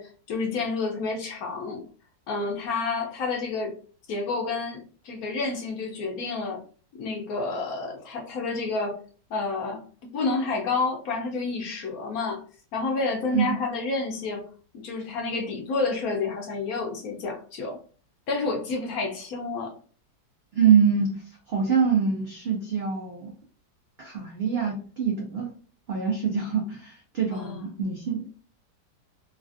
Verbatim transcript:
就是建筑的特别长，嗯，它它的这个结构跟这个韧性就决定了那个它它的这个呃不能太高，不然它就易折嘛。然后为了增加嗯。它的韧性，就是它那个底座的设计好像也有一些讲究，但是我记不太清了。嗯，好像是叫卡利亚蒂德，好像是叫这种啊。女性。